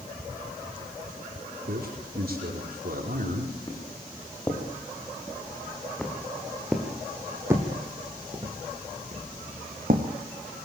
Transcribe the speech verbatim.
Put instead of flat iron.